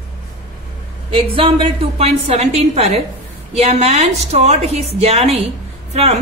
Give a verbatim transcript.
Example two point one seven பாரு. A man started his journey from